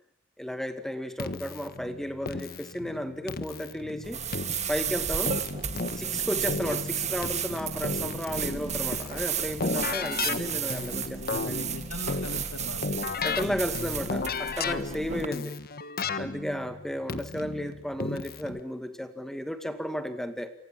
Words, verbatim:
ఇలాగైతే time waste అవుతుంది కాబట్టి మనం ఫైవ్కి వెళ్ళిపోదని చెప్పేసి నేను అందుకే ఫోర్ థర్టీకి లేచి ఫైవ్కి వెళ్తాను. సిక్స్కి వచ్చేస్తాను అనమాట. సిక్స్ రావడంతో నా ఫ్రెండ్స్ అందరూ వాళ్ళు ఎదురవుతారు అనమాట. అదే ఎప్పుడు అయిపోయిందంటే అయిపోయింది నేను వెళ్ళకి వచ్చేస్తాను. రిటర్న్లా కలుస్తుంది అనమాట. అక్కడ నాకు సేవ్ అయిపోయింది. అందుకే ఉండొచ్చు కదండి, లేదు పని ఉందని చెప్పేసి అందుకే ముందు వచ్చేస్తున్నాను. ఏదో ఒకటి చెప్పడం మాట ఇంకా అంతే.